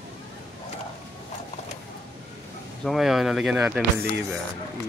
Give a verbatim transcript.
So ngayon, nalagyan natin ng label.